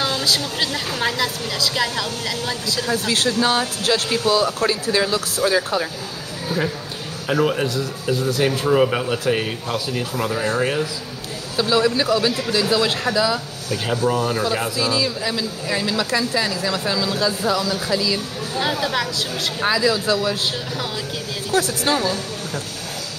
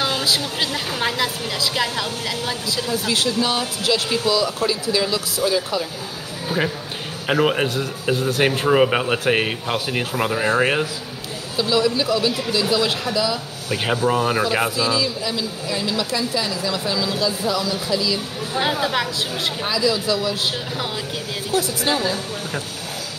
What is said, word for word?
مش المفروض نحكم على الناس من أشكالها أو من الألوان بشرتها. Because we should not judge people according to their looks or their color. Okay. And is it, is it the same true about, let's say, Palestinians from other areas? طب لو ابنك أو بنتك بده يتزوج حدا like Hebron or Gaza من يعني من مكان ثاني زي مثلا من غزة أو من الخليل. آه طبعا شو مشكلة؟ عادي لو تزوج. آه أكيد يعني. Of course it's normal. Okay.